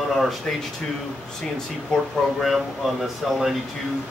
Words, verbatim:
On our stage two C N C port program on the Cell ninety-two